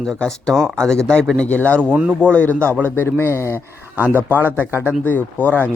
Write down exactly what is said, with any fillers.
கொஞ்சம் கஷ்டம். அதுக்கு தான் இப்போ இன்றைக்கி எல்லோரும் ஒன்று போல் இருந்து அவ்வளோ பேருமே அந்த பாலத்தை கடந்து போகிறாங்க.